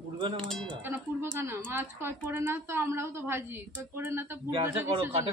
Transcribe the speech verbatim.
পুড়বে না মাছ কেন পুড়বে কেন মাছ কয় পড়ে না তো আমরাও তো ভাজি কয় পড়ে না তো পুড়বে